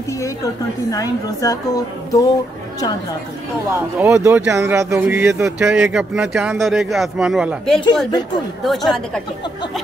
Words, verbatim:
अट्ठाईस और उनतीस रोजा को दो चांद रात होंगी। ओ दो चांद रात होंगी, ये तो अच्छा। एक अपना चांद और एक आसमान वाला। बिल्कुल बिल्कुल, दो चांद इकट्ठे।